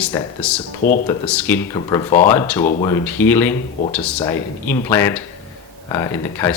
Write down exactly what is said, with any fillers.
that the support that the skin can provide to a wound healing or to, say, an implant uh, in the case